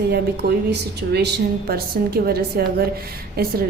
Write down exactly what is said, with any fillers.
या भी कोई भी सिचुएशन पर्सन की वजह से अगर इस